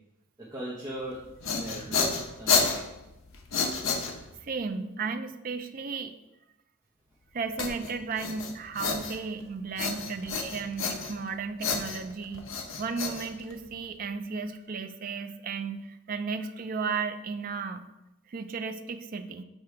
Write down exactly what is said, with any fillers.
The culture and uh, Same. I'm especially fascinated by how they blend tradition with modern technology. One moment you see ancient places, and the next you are in a futuristic city.